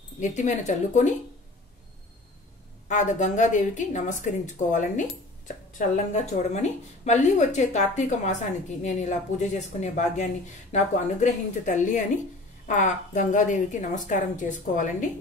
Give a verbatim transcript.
నెత్తి మీద చల్లుకొని ఆ గంగాదేవికి నమస్కరించుకోవాలండి. చల్లంగా చూడమని, మళ్ళీ వచ్చే కార్తీక మాసానికి నేను ఇలా పూజ చేసుకునే భాగ్యాన్ని నాకు అనుగ్రహించు తల్లి అని ఆ గంగాదేవికి నమస్కారం చేసుకోవాలండి.